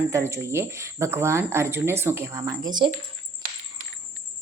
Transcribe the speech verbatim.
અંતર જોઈએ ભગવાન અર્જુનને શું કહેવા માંગે છે।